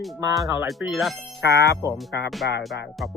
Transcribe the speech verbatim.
มาเขาหลายปีแล้วครับผมครับได้ได้ขอบ